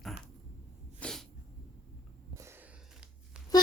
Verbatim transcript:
อ่ะ